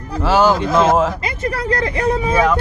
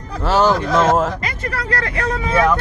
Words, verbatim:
Oh, Lord. Ain't you gonna get an Illinois? Yeah,